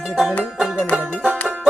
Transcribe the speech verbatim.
যেখানে ফুলদানি লাগি